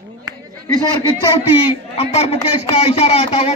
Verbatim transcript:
इस ओवर की चौथी, अंपायर मुकेश का इशारा था वो